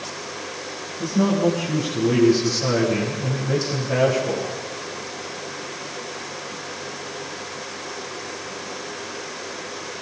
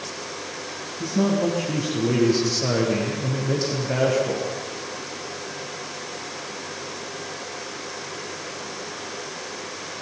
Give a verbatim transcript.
He's not much use to ladies' society, and it makes him bashful.